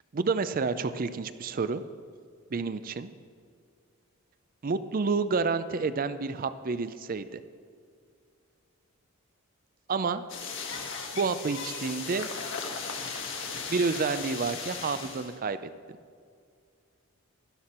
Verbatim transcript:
Bu da mesela çok ilginç bir soru benim için. Mutluluğu garanti eden bir hap verilseydi. Ama bu hapı içtiğinde bir özelliği var ki hafızanı kaybettin.